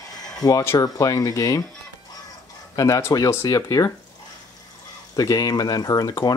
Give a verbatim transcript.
watch her playing the game, and that's what you'll see up here. The game and then her in the corner.